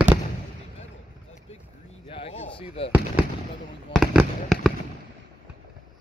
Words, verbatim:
Yeah, I can see the other one going there.